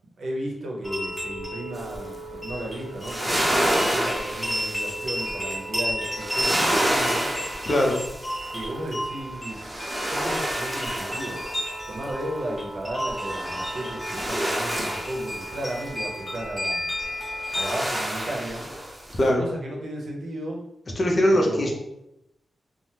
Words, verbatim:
He visto que se imprima, no lo he visto, ¿no? Una con la entidad de claro. Y vos decís, tomar deuda y pagarla por la gente claramente va a afectar a la, a la base monetaria. Claro. Cosas que no tienen sentido. Esto lo hicieron los Kirchner.